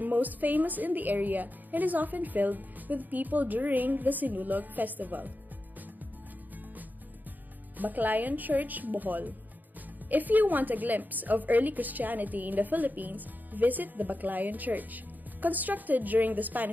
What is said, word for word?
most famous in the area and is often filled with people during the Sinulog Festival. Baclayan Church, Bohol. If you want a glimpse of early Christianity in the Philippines, visit the Baclayan Church. Constructed during the Spanish